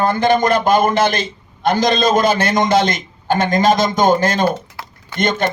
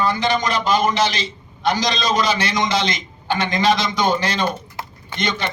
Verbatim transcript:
అందరం కూడా బాగుండాలి, అందరిలో కూడా నేను ఉండాలి అన్న నినాదంతో నేను ఈ యొక్క